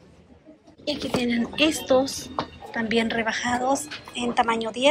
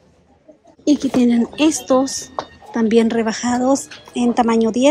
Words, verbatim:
y que tienen estos también rebajados en tamaño diez.